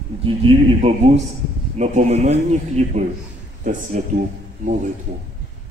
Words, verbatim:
дідів і бабусь на поминальні хліби та святу молитву.